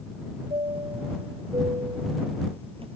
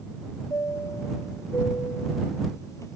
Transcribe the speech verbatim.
(no speech)